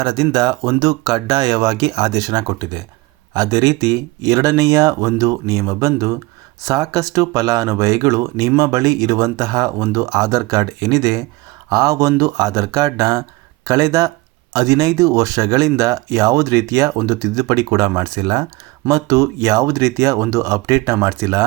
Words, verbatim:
ಸರ್ಕಾರದಿಂದ ಒಂದು ಕಡ್ಡಾಯವಾಗಿ ಆದೇಶನ ಕೊಟ್ಟಿದೆ. ಅದೇ ರೀತಿ ಎರಡನೆಯ ಒಂದು ನಿಯಮ ಬಂದು ಸಾಕಷ್ಟು ಫಲಾನುಭವಿಗಳು ನಿಮ್ಮ ಬಳಿ ಇರುವಂತಹ ಒಂದು ಆಧಾರ್ ಕಾರ್ಡ್ ಏನಿದೆ ಆ ಒಂದು ಆಧಾರ್ ಕಾರ್ಡ್ನ ಕಳೆದ ಹದಿನೈದು ವರ್ಷಗಳಿಂದ ಯಾವುದೇ ರೀತಿಯ ಒಂದು ತಿದ್ದುಪಡಿ ಕೂಡ ಮಾಡಿಸಿಲ್ಲ ಮತ್ತು ಯಾವುದೇ ರೀತಿಯ ಒಂದು ಅಪ್ಡೇಟ್ನ ಮಾಡಿಸಿಲ್ಲ.